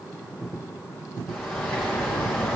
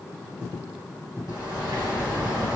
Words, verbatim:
(no speech)